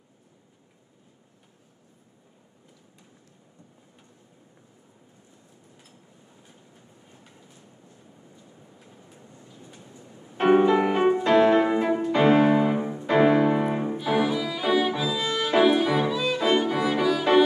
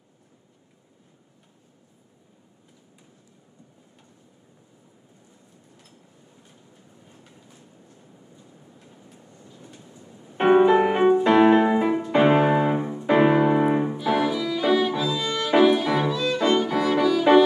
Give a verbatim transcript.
(no speech)